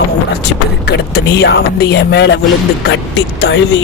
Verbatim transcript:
உணர்ச்சி பெருக்கெடுத்து நீயா வந்து என் மேல விழுந்து கட்டி தழுவி